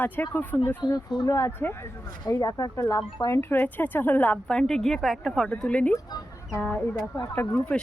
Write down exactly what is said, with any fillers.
আছে, খুব সুন্দর সুন্দর ফুলও আছে। এই দেখো একটা লাভ পয়েন্ট রয়েছে, চলো লাভ পয়েন্টে গিয়ে কয়েকটা ফটো তুলে নিই। এই দেখো একটা গ্রুপ